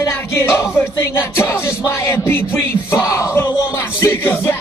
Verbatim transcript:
I get it. First thing I touch is my M P three file. Throw on my sneakers.